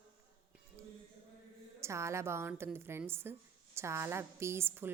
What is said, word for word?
చాలా బాగుంటుంది ఫ్రెండ్స్, చాలా పీస్ఫుల్